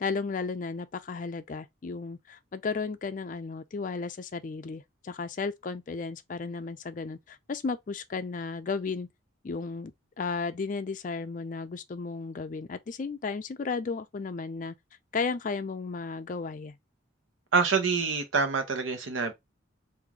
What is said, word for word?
lalong-lalo na napakahalaga yung magkaroon ka ng ano, tiwala sa sarili, tsaka self-confidence para naman sa gano'n mas ma-push ka na gawin yung, ah, dine-desire mo na gusto mong gawin. At the same time, sigurado ako naman na kayang-kaya mong magawa 'yan. Actually, tama talaga yung sinabi